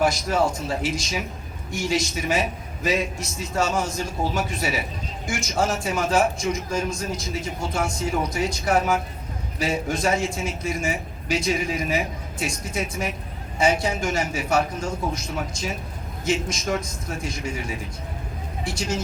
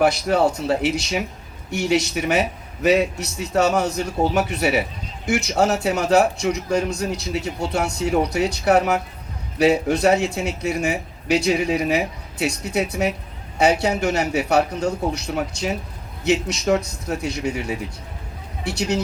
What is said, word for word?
başlığı altında erişim, iyileştirme ve istihdama hazırlık olmak üzere üç ana temada çocuklarımızın içindeki potansiyeli ortaya çıkarmak ve özel yeteneklerini, becerilerini tespit etmek, erken dönemde farkındalık oluşturmak için yetmiş dört strateji belirledik. iki bin